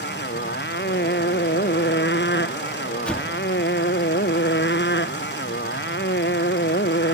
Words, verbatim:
(no speech)